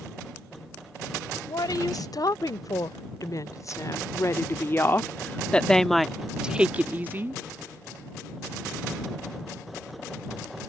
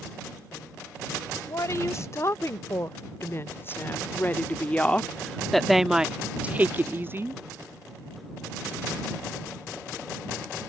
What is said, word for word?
"What are you stopping for?" demanded Sam, ready to be off, that they might "take it easy."